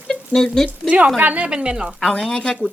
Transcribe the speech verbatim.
นิดนิดนิด ที่ของกันเนี่ยเป็นเมนเหรอเอาง่ายๆแค่กู